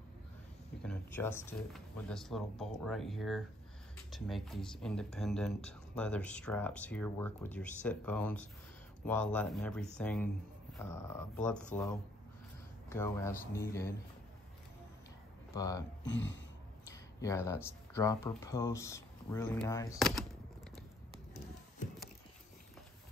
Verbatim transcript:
You can adjust it with this little bolt right here to make these independent leather straps here work with your sit bones while letting everything, uh, blood flow, go as needed. But yeah, that's dropper post, really nice.